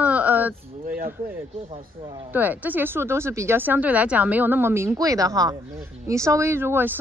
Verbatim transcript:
呃，紫薇啊，桂桂花树啊，对，这些树都是比较相对来讲没有那么名贵的哈。你稍微如果是